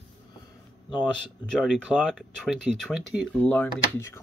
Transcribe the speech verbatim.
Nice Jody Clark twenty twenty low mintage coin.